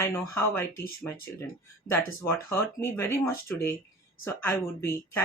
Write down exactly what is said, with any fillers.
I know how I teach my children. That is what hurt me very much today. So I would be